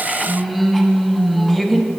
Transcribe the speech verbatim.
Mm, you can